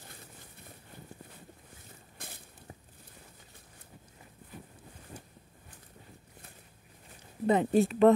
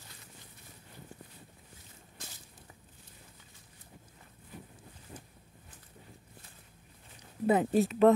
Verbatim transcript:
Ben ilk